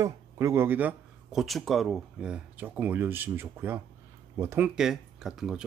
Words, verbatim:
그리고 여기다 고춧가루 예, 조금 올려주시면 좋고요. 뭐 통깨 같은 거